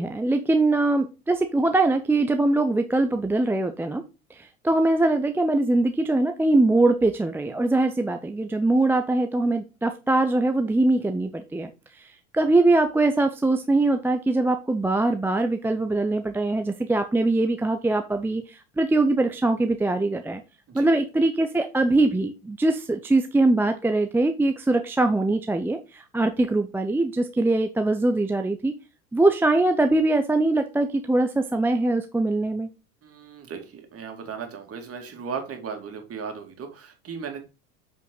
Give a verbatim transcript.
है। लेकिन अ, जैसे कि होता है ना कि जब हम लोग विकल्प बदल रहे होते हैं ना, तो हमें ऐसा लगता है कि हमारी ज़िंदगी जो है ना कहीं मोड़ पे चल रही है, और ज़ाहिर-सी बात है कि जब मोड़ आता है तो हमें रफ़्तार जो है वो धीमी करनी पड़ती है। कभी भी आपको ऐसा अफ़सोस नहीं होता कि जब आपको बार-बार विकल्प बदलने पड़ रहे हैं, जैसे कि आपने अभी ये भी कहा कि आप अभी प्रतियोगी परीक्षाओं की भी तैयारी कर रहे हैं। जी। मतलब एक तरीके से अभी भी जिस चीज़ की हम बात कर रहे थे कि एक सुरक्षा होनी चाहिए, आर्थिक रूप वाली, जिसके लिए तवज्जो दी जा रही थी, वो शायद अभी भी ऐसा नहीं लगता कि थोड़ा-सा समय है उसको मिलने में? उम, देखिए, मैं यहाँ बताना चाहूँगा इसमें शुरुआत में एक बात बोली आपको याद होगी तो, कि मैंने